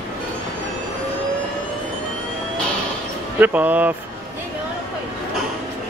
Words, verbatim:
Rip off.